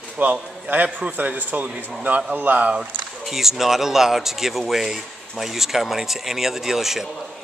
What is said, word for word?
Well, I have proof that I just told him he's not allowed, he's not allowed to give away my used car money to any other dealership.